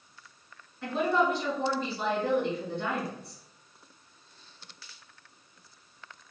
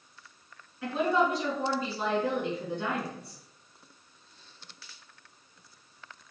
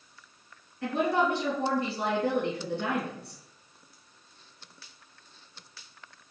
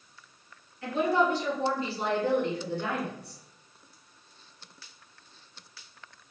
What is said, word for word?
And what about Mister Hornby's liability for the diamonds?